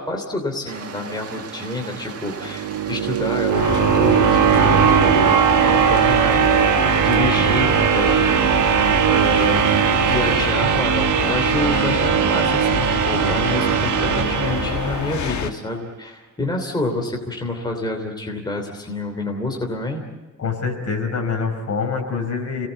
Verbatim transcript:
quase tudo assim, da minha rotina, tipo, estudar, eu dirigir, viajar, não ajuda, mas assim, completamente na minha vida, sabe? E na sua, você costuma fazer as atividades assim, ouvindo música também? Com certeza, da melhor forma. Inclusive,